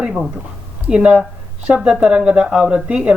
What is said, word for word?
ಇನ್ನು ಶಬ್ದ ತರಂಗದ ಆವೃತ್ತಿ